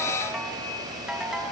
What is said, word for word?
(no speech)